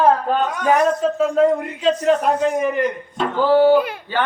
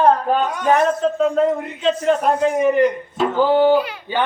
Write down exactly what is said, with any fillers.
నేలతో ఉరికొచ్చిన సంగతి వేరే. ఓ